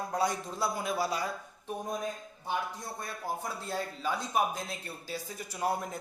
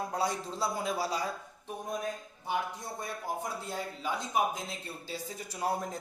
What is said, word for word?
बड़ा ही दुर्लभ होने वाला है, तो उन्होंने भारतीयों को एक ऑफर दिया है लॉलीपॉप देने के उद्देश्य से, जो चुनाव में